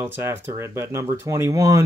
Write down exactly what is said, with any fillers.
else after it. But number twenty-one.